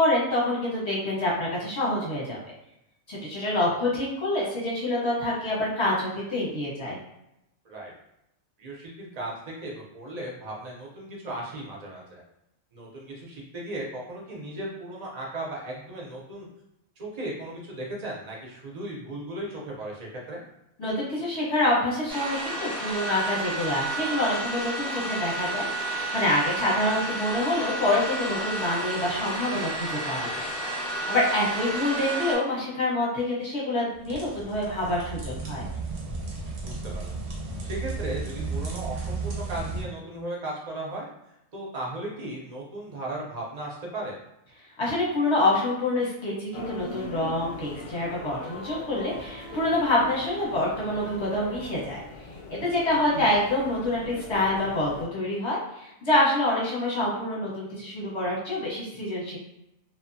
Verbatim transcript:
করেন তখন কিন্তু দেখবেন যে আপনার কাছে সহজ হয়ে যাবে। ছোট, ছোট লক্ষ্য ঠিক করলে সৃজনশীলতাও থাকে আবার কাজও কিন্তু এগিয়ে যায়। রাইট। প্রিয় শিল্পীর কাজ দেখে বা পড়লে ভাবনায় নতুন কিছু আসেই মাঝে মাঝে। নতুন কিছু শিখতে গিয়ে কখনো কি নিজের পুরনো আঁকা বা একদমই নতুন চোখে কোনো কিছু দেখেছেন, নাকি শুধুই ভুলগুলোই চোখে পড়ে সেক্ষেত্রে? নতুন কিছু শেখার অভ্যাসের সঙ্গে কিন্তু পুরোনো আঁকা যেগুলো আছে এগুলো অনেক সময় নতুন চোখে দেখা যায়। মানে আগে সাধারণত মনে হলেও পরে কিন্তু নতুন মানে বা সম্ভাবনা খুঁজে পাওয়া যায়। আবার একই ভুল দেখলেও বা শেখার মধ্যে কিন্তু সেগুলো নিয়ে নতুনভাবে ভাবার সুযোগ হয়। বুঝতে পারলাম। সেক্ষেত্রে যদি পুরনো অসম্পূর্ণ কাজ নিয়ে নতুনভাবে কাজ করা হয়, তো তাহলে কি নতুন ধারার ভাবনা আসতে পারে? আসলে পুরোনো অসম্পূর্ণ স্কেচে কিন্তু নতুন রং, টেক্সচার বা গঠন যোগ করলে পুরোনো ভাবনার সঙ্গে বর্তমান অভিজ্ঞতাও মিশে যায়। এতে যেটা হয় যে একদম নতুন একটা স্টাইল বা গল্প তৈরি হয়, যা আসলে অনেক সময় সম্পূর্ণ নতুন কিছু শুরু করার চেয়েও বেশি সৃজনশীল